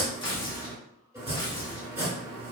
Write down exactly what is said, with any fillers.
(no speech)